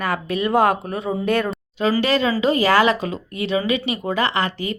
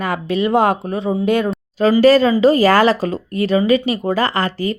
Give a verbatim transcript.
నా బిల్వాకులు రెండే రెండు రెండే రెండు యాలకులు ఈ రెండింటిని కూడా ఆ దీప